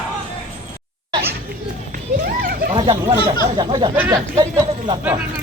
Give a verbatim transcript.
Wala dyan, wala dyan, wala dyan, wala dyan, wala dyan.